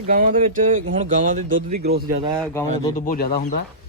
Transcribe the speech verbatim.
ਗਾਵਾਂ ਦੇ ਵਿੱਚ ਹੁਣ ਗਾਵਾਂ ਦੇ ਦੁੱਧ ਦੀ ਗਰੋਥ ਜ਼ਿਆਦਾ ਹੈ, ਗਾਵਾਂ ਦਾ ਦੁੱਧ ਬਹੁਤ ਜ਼ਿਆਦਾ ਹੁੰਦਾ